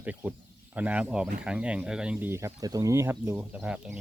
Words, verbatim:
ไปขุดเอาน้ำออกมันขังแอ่งเออก็ยังดีครับแต่ตรงนี้ครับดูสภาพตรงนี้